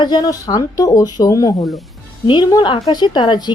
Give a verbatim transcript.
যেন শান্ত ও সৌম্য হলো। নির্মল আকাশে তারা